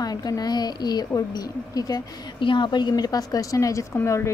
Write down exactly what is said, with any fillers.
Find करना है ए और बी। ठीक है, यहाँ पर ये मेरे पास क्वेश्चन है जिसको मैं ऑलरेडी